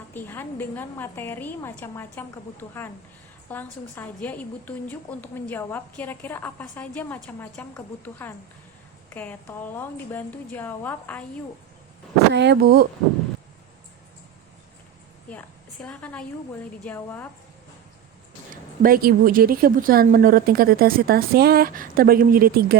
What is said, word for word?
latihan dengan materi macam-macam kebutuhan. Langsung saja Ibu tunjuk untuk menjawab kira-kira apa saja macam-macam kebutuhan. Oke, tolong dibantu jawab Ayu. Saya, Bu. Ya, silakan Ayu, boleh dijawab. Baik Ibu, jadi kebutuhan menurut tingkat intensitasnya terbagi menjadi tiga.